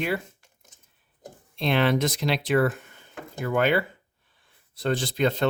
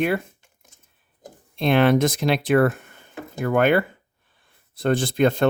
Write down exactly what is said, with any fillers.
here and disconnect your, your wire. So it'll just be a filler.